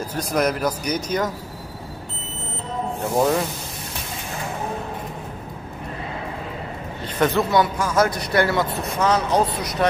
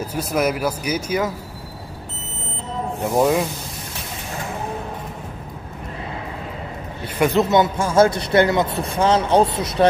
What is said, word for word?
Jetzt wissen wir ja, wie das geht hier. Jawohl. Ich versuche mal ein paar Haltestellen immer zu fahren, auszusteigen.